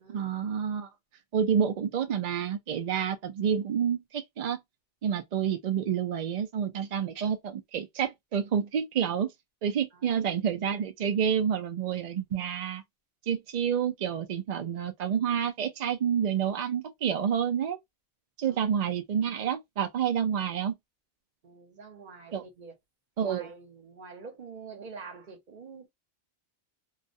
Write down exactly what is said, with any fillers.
Ờ, ôi đi bộ cũng tốt mà bà, kể ra tập gym cũng thích nữa. Nhưng mà tôi thì tôi bị lười ấy, xong rồi tham gia mấy cái hoạt động thể chất tôi không thích lắm. Tôi thích ờ, dành thời gian để chơi game hoặc là ngồi ở nhà chill chill, kiểu thỉnh thoảng ờ, cắm hoa, vẽ tranh rồi nấu ăn các kiểu hơn đấy. Chứ ra ngoài thì tôi ngại lắm. Bà có hay ra ngoài không? Ừ, ra ngoài Kiểu thì ừ ngoài ngoài lúc đi làm thì cũng